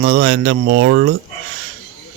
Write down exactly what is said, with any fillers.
അതും അതിൻ്റെ മുകളിൽ